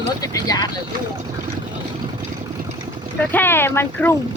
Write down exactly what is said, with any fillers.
รถจักรยานเลยลูกก็แค่มันครุ่ง